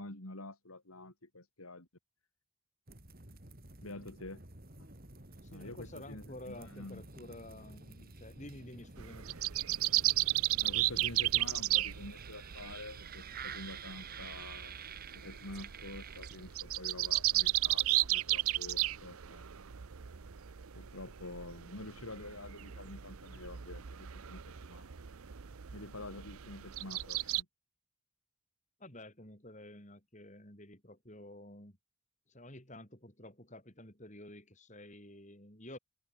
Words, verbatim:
Immagina là sull'Atlantico e spiagge. Beato te. Sì, no, io questa sarà ancora la temperatura. Cioè, dimmi, dimmi, scusami. No, questa fine settimana un po' di comici da fare perché sono stato in vacanza la settimana scorsa, quindi sto poi roba da fare in casa, mettere a posto. Purtroppo non riuscirò a dedicarmi tanto agli hobby questa fine settimana. Mi rifarò la fine settimana prossima. Vabbè, comunque anche devi proprio. Cioè, ogni tanto purtroppo capitano i periodi che sei. Io